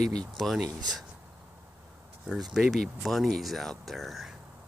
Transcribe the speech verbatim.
Baby bunnies. There's baby bunnies out there.